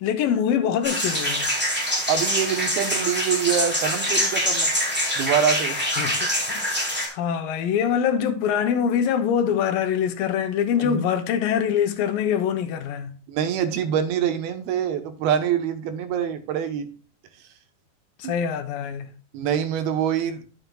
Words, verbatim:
लेकिन मूवी बहुत अच्छी हुई है। अभी एक रिसेंट रिलीज हुई है सनम तेरी कसम दोबारा से। हाँ भाई, ये मतलब जो पुरानी मूवीज है वो दोबारा रिलीज कर रहे हैं, लेकिन जो वर्थ इट है रिलीज करने के वो नहीं कर रहे हैं। नहीं अच्छी बन नहीं रही नेम से, तो पुरानी रिलीज करनी पड़ेगी। सही बात है। नई में तो वो ही